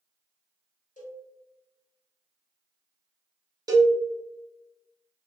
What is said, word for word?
(no speech)